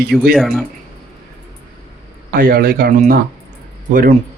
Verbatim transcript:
ിക്കുകയാണ് അയാളെ കാണുന്ന വരുൺ